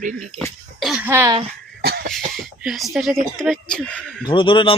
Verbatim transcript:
হ্যাঁ রাস্তাটা দেখতে পাচ্ছ, ধরে ধরে নাম